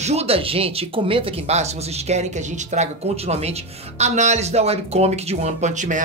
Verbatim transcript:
Ajuda a gente e comenta aqui embaixo se vocês querem que a gente traga continuamente análise da webcomic de One Punch Man.